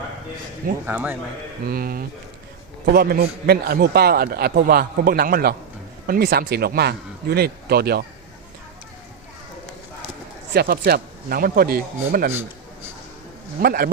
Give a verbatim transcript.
หาไม่ไหมอืมเพราะว่าเป็นเป็นอันมูป้าอันผมว่าผมเบิ่งหนังมันเหรอมันมีสามเสียงออกมาอยู่ในจอเดียวเสียบครับเสียบหนังมันพอดีหนูมันอันมันอัน